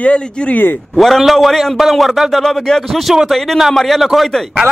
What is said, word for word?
يلي جريه ورن لو وري ان بدن وردال دلوب geeg shushubata idina Maryala kooytay